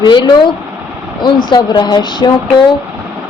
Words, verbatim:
वे लोग उन सब रहस्यों को